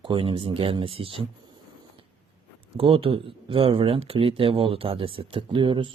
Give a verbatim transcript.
coin'imizin gelmesi için. Go to server and create a wallet adresi tıklıyoruz.